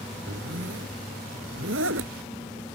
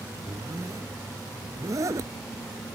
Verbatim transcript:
(no speech)